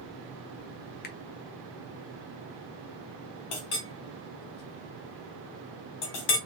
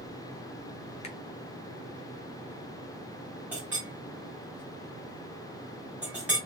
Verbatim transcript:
(no speech)